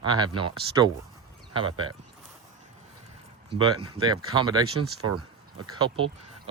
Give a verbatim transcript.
I have no store. How about that? But they have accommodations for a couple